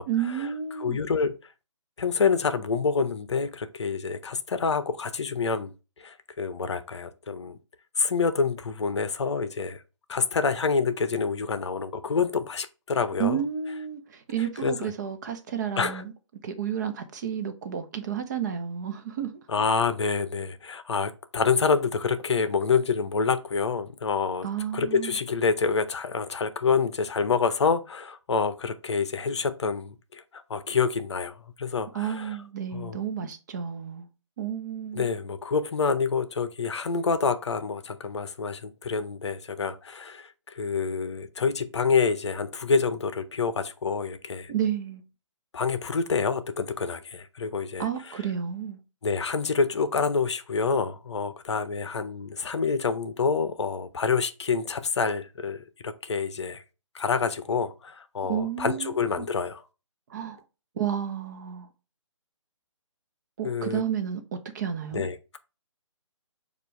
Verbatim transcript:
그 음. 우유를 평소에는 잘 못 먹었는데 그렇게 이제 카스테라하고 같이 주면 그 뭐랄까요? 좀 스며든 부분에서 이제 카스테라 향이 느껴지는 우유가 나오는 거 그건 또 맛있더라고요. 음. 일부러 그래서 그래서 카스테라랑 이렇게 우유랑 같이 놓고 먹기도 하잖아요. 아 네네. 아 다른 사람들도 그렇게 먹는지는 몰랐고요. 어 그렇게 아. 주시길래 제가 잘 어 잘 그건 이제 잘 먹어서 어 그렇게 이제 해 주셨던 기 어 기억이 나요. 그래서 아 네. 어 너무 맛있죠. 어. 네 뭐 그것뿐만 아니고 저기 한과도 아까 뭐 잠깐 말씀하신 드렸는데 제가 그 저희 집 방에 이제 한 두 개 정도를 비워 가지고 이렇게 네. 방에 불을 때요, 뜨끈뜨끈하게. 그리고 이제 아 그래요? 네 한지를 쭉 깔아 놓으시고요. 어 그다음에 한 삼 일 정도 어 발효시킨 찹쌀을 이렇게 이제 갈아 가지고 어 반죽을 오. 만들어요. 와. 어 그 그다음에는 어떻게 하나요? 네.